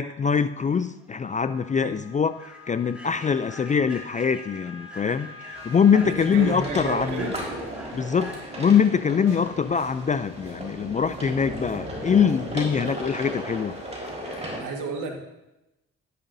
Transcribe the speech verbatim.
نايل كروز احنا قعدنا فيها اسبوع، كان من احلى الاسابيع اللي في حياتي يعني فاهم. المهم انت كلمني اكتر عن بالظبط المهم انت كلمني اكتر بقى عن دهب، يعني لما رحت هناك بقى ايه الدنيا هناك وايه الحاجات الحلوه؟ انا عايز اقول لك